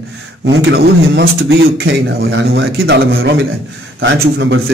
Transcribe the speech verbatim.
وممكن اقول he must be okay now، يعني هو اكيد على ما يرام الان. تعال نشوف نمبر